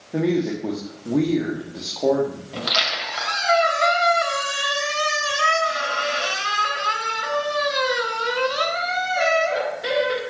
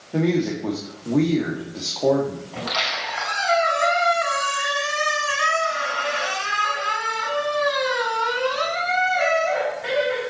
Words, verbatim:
The music was weird and discordant.